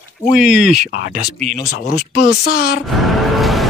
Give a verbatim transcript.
Wih, ada Spinosaurus besar.